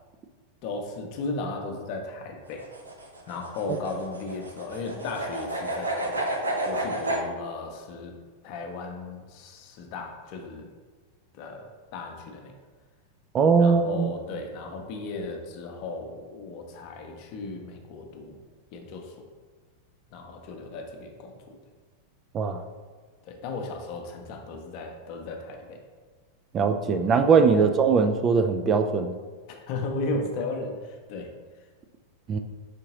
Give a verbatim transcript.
都是出生长大都是在台北，然后高中毕业之后，因为大学也是在台北，我是读呃是台湾师大，就是呃大安区的那个。哦。然后对，然后毕业了之后，我才去美国读研究所，然后就留在这边工作的。哇。对，但我小时候成长都是在都是在台北。了解，难怪你的中文说得很标准。我以为我是台湾人。对。嗯。